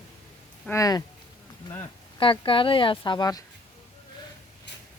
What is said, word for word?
হ্যাঁ কাকারে আর সাবার